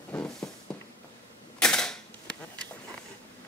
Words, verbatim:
(no speech)